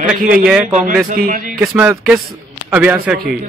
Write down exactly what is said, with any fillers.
रखी गई है कांग्रेस की, किस में किस अभियान से रखी गई है?